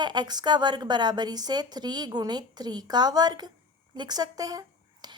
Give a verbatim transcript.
X का वर्ग बराबरी से थ्री गुणित थ्री का वर्ग लिख सकते हैं।